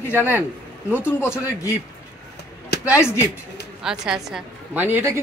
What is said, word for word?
কি জানেন নতুন বছরের গিফট প্রাইস গিফট। আচ্ছা আচ্ছা মানে এটা